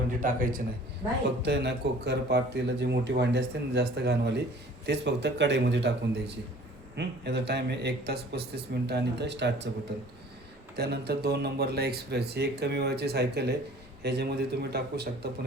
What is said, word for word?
म्हणजे टाकायचे नाही, फक्त ना कुकर पातेलं जी मोठी भांडी असते ना जास्त घाणवाली तेच फक्त कढईमध्ये टाकून द्यायची. याचा टाईम आहे एक तास पस्तीस मिनटं आणि तर स्टार्टचं बटन. त्यानंतर दोन नंबरला एक्सप्रेस, ही एक कमी वेळाची सायकल आहे, ह्याच्यामध्ये तुम्ही टाकू शकता. पण